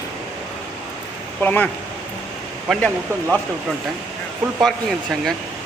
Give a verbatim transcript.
போலாமா? வண்டி அங்கே விட்டு வந்து லாஸ்ட்டில் விட்டு வந்துட்டேன். ஃபுல் பார்க்கிங் இருந்துச்சு அங்கே.